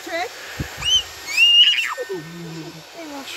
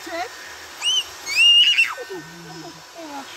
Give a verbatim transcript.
Trick?